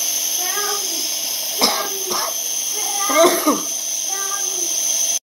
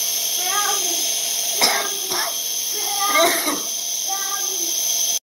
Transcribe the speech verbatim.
(no speech)